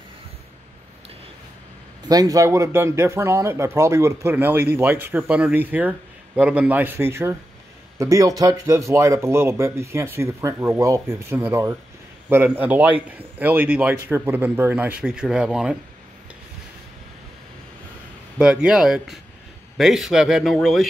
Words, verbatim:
Things I would have done different on it, I probably would have put an L E D light strip underneath here. That would have been a nice feature. The B L Touch does light up a little bit, but you can't see the print real well if it's in the dark. But a, a light, L E D light strip would have been a very nice feature to have on it. But yeah, it, basically I've had no real issue.